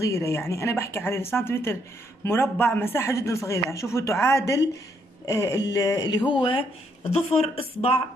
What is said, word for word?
صغيرة، يعني أنا بحكي على سنتيمتر مربع مساحة جدا صغيرة. شوفوا تعادل اللي هو ظفر إصبع